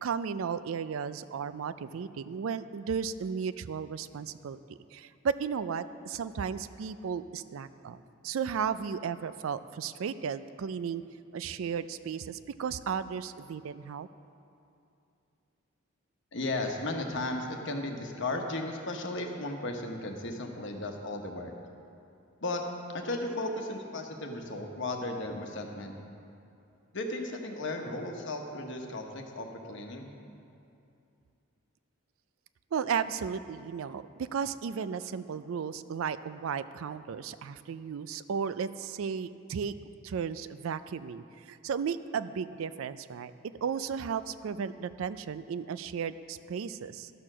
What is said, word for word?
communal areas are motivating when there's a mutual responsibility. But you know what? Sometimes people slack off. So, have you ever felt frustrated cleaning a shared spaces because others didn't help? Yes, many times it can be discouraging, especially if one person consistently does all the work. But I try to focus on the positive result rather than resentment. Do you think setting clear goals help reduce conflicts over cleaning? Well, absolutely, you know, because even the simple rules like wipe counters after use, or let's say take turns vacuuming, so make a big difference, right? It also helps prevent the tension in a shared spaces.